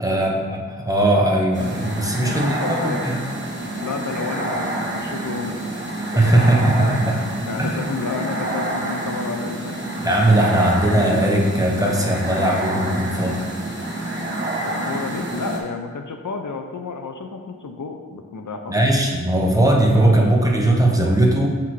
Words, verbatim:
اه. آه، ايوه بس مش للدرجه دي يعني. لا ده لو انا هخشه كذا مره يعني، فاهم؟ لا انا دفعت كذا مره منه. يا عم ده احنا عندنا ايريك جارسيا ضيع جول من فاضي. الكوره دي لا هي ما كانش فاضي، هو طول هو شاطها في نص الجول بس ما ضيعهاش. ماشي، ما هو فاضي، هو كان ممكن يشوطها في زاويته